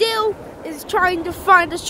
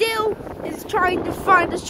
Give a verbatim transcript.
still is trying to find the